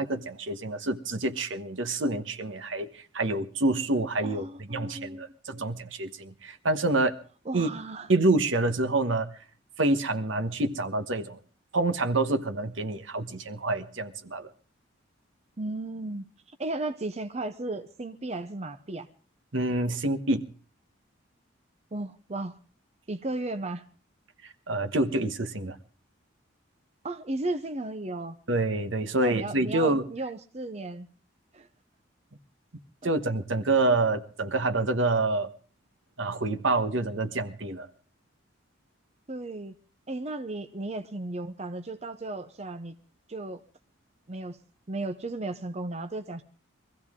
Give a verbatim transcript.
那个奖学金呢是直接全免，就四年全免，还还有住宿，还有零用钱的这种奖学金。但是呢，一一入学了之后呢，非常难去找到这一种，通常都是可能给你好几千块这样子罢了。嗯，哎，那几千块是新币还是马币啊？嗯，新币。哦，哇，一个月吗？呃，就就一次性的。哦，一次性而已哦。对对，所以所以就用四年，就整整个整个它的这个啊回报就整个降低了。对，哎，那你你也挺勇敢的，就到最后虽然你就没有没有就是没有成功拿到这个奖